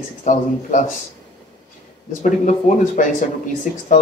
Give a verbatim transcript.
six thousand plus. This particular phone is priced at rupees six thousand.